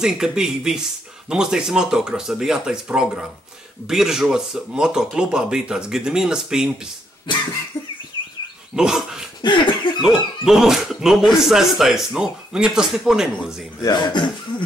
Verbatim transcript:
Zinu, ka bija viss. Nu, mums, teiksim, motokrosā bija jāteic programma. Biržos motoklubā bija tāds Gediminas Pimpis. nu, nu, nu, nu, mums sestais. Nu, viņam tas neko nenozīmē. Jā, jā.